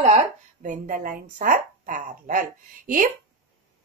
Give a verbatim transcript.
when the lines are parallel. If